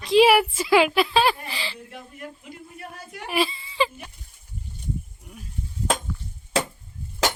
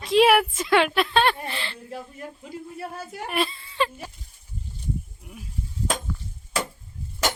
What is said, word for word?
কি আছে ওটা? দুর্গাপূজার খুঁটি পুজো হয়েছে।